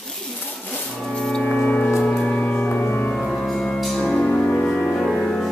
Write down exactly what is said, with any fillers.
(no speech)